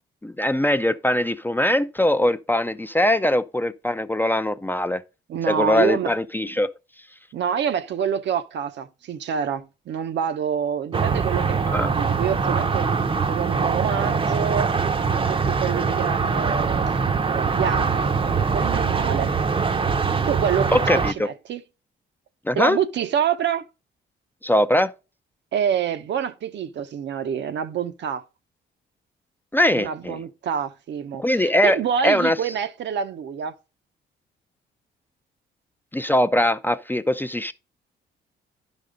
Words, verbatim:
È meglio il pane di frumento o il pane di segale oppure il pane quello là normale? Cioè quello No, là io, del me- panificio? no, io metto quello che ho a casa, sincera. Non vado, dipende quello che compro. Ah, Tipo, io il frumento lo compro, lo mangio, soprattutto quello di grano bianco, quello normale. Tu quello ho grigio che ci capito. metti, te lo Ah, butti sopra sopra? e buon appetito, signori, è una bontà. Una Eh, bontà, Simo. quindi Se è, è vuoi, gli una puoi s- mettere l'anduia. di sopra, a fi- così si